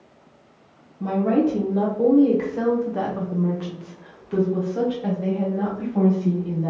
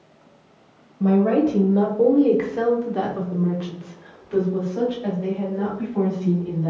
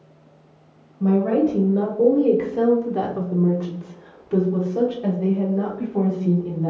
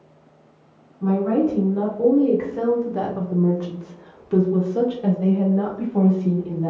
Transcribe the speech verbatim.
My writing not only excelled that of the merchants, but was such as they had not before seen in that country.